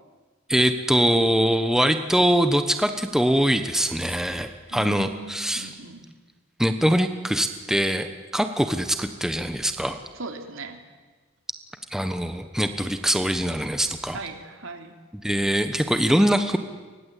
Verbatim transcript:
えっと、割とどっちかっていうと多いですね。あの、ネットフリックスって各国で作ってるじゃないですか。そうですね。あの、ネットフリックスオリジナルのやつとか。はい、はい。で、結構いろんな国